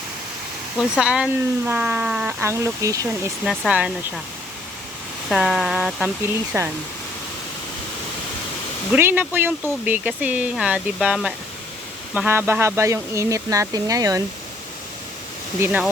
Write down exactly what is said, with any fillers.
kung saan ma ang location is nasa ano siya, sa Tampilisan. Green na po yung tubig kasi nga, 'di ba, ma mahaba-haba yung init natin ngayon. Hindi na